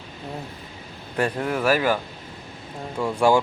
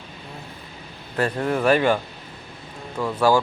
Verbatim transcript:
দেশে যে যাইবা তো যাওয়ার